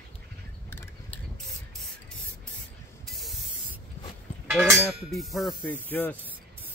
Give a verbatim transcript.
Doesn't have to be perfect, just